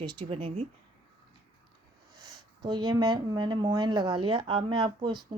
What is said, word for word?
Tasty बनेगी। तो ये मैं मैंने मोयन लगा लिया। अब मैं आपको इसमें